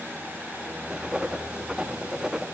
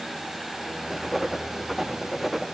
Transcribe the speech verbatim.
(no speech)